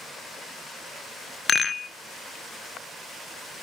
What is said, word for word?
(no speech)